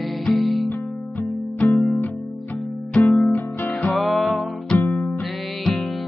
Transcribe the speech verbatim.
Call me